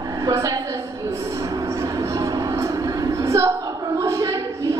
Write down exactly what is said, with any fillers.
processors used. So for promotion, we have